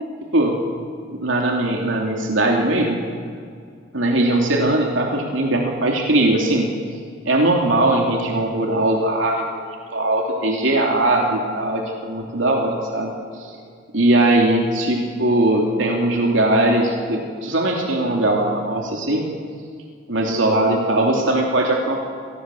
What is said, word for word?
Tipo, lá na minha, na minha cidade mesmo, na região serrana e tal, tipo, no inverno faz frio, assim. É normal em região rural lá, muito alta, ter geado e tal, tipo, muito da hora, sabe? E aí, tipo, tem uns lugares, que- somente tem um lugar lá na roça, assim, mais isolado e tal, você também pode acampar.